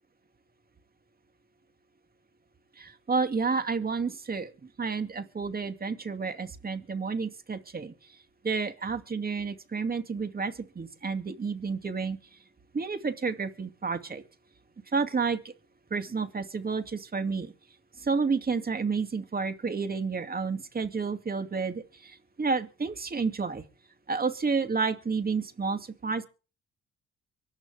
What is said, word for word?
Well, yeah, I once uh, planned a full day adventure where I spent the morning sketching, the afternoon experimenting with recipes, and the evening doing mini photography project. It felt like personal festival just for me. Solo weekends are amazing for creating your own schedule filled with, you know, things you enjoy. I also like leaving small surprises